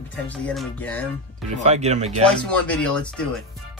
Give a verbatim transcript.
Potentially get him again. Dude, if on. I get him again. Twice in one video, let's do it.